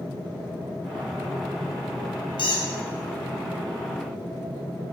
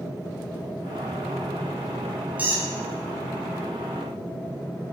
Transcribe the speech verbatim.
(no speech)